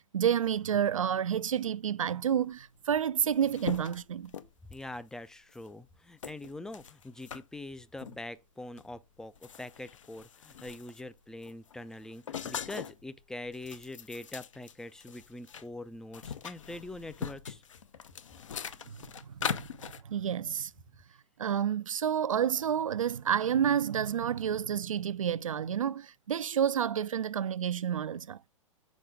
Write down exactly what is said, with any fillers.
diameter or H T T P by two for its significant functioning. Yeah, that's true. And you know, G T P is the backbone of po- packet core, uh, user plane tunneling, because it carries data packets between core nodes and radio networks. Yes. Um, so also this I M S does not use this G T P at all. You know, this shows how different the communication models are.